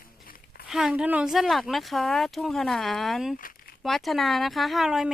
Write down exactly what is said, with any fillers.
ห่างถนนเส้นหลักนะคะทุ่งขนานวัฒนานะคะห้าร้อยเมตร